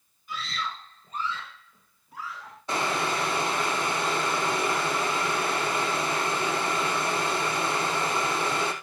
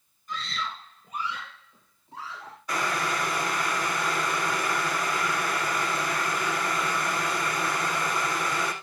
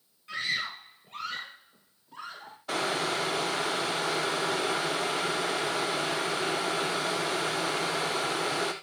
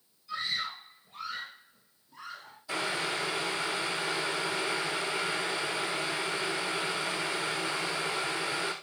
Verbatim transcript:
(no speech)